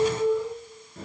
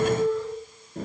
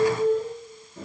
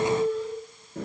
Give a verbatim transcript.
(no speech)